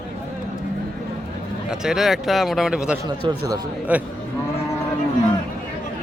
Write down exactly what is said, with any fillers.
আচ্ছা, এটা একটা মোটামুটি বোঝাশোনা চলছে দর্শক।